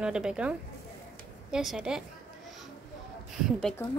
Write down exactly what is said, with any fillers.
Not the background. Yes, I did. The background.